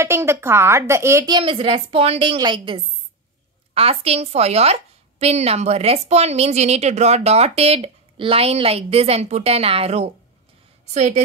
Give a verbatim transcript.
inserting the card, the A T M is responding like this, asking for your PIN number. Respond means you need to draw dotted line like this and put an arrow. So it is